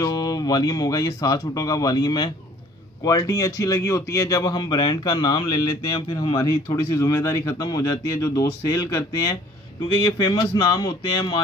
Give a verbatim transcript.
जो वॉल्यूम होगा ये सात सूटों का वॉल्यूम है। क्वालिटी अच्छी लगी होती है। जब हम ब्रांड का नाम ले लेते हैं फिर हमारी थोड़ी सी जिम्मेदारी ख़त्म हो जाती है जो दोस्त सेल करते हैं, क्योंकि ये फेमस नाम होते हैं।